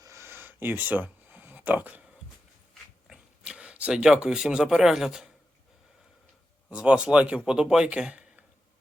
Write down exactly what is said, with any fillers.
І все. Так. Все, дякую всім за перегляд. З вас лайки, вподобайки.